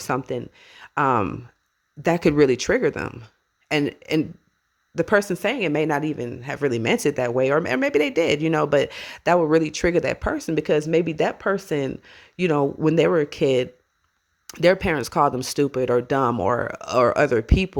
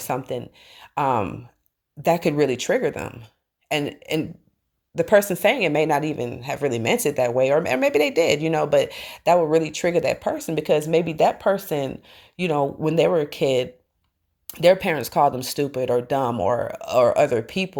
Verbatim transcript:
something um, that could really trigger them. And, and the person saying it may not even have really meant it that way, or, or maybe they did, you know, but that would really trigger that person, because maybe that person, you know, when they were a kid, their parents called them stupid or dumb or, or other people